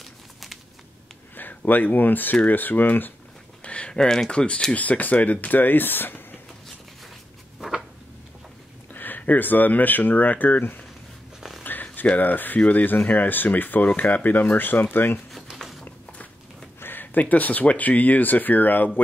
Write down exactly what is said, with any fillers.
light wounds, serious wounds. Alright, includes two six-sided dice. Here's the mission record. He's got a few of these in here. I assume he photocopied them or something. I think this is what you use if you're uh,